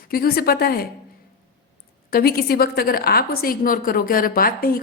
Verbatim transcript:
क्योंकि उसे पता है कभी किसी वक्त अगर आप उसे इग्नोर करोगे और बात नहीं